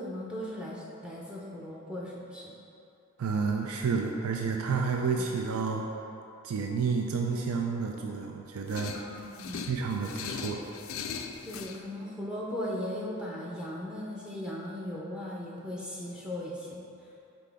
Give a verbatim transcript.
可能都是来来自胡萝卜，是不是？嗯，是的，而且它还会起到解腻增香的作用，我觉得非常的不错。对，可能胡萝卜也有把羊的那些羊油啊也会吸收一些。